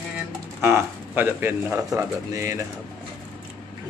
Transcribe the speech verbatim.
อ่าก็จะเป็นลักษณะแบบนี้นะครับ